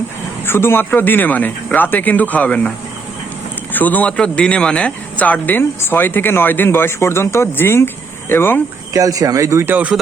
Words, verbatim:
শুধুমাত্র দিনে মানে, রাতে কিন্তু খাওয়াবেন না। শুধুমাত্র দিনে মানে চার দিন, ছয় থেকে নয় দিন বয়স পর্যন্ত জিঙ্ক এবং ক্যালসিয়াম এই দুইটা ওষুধ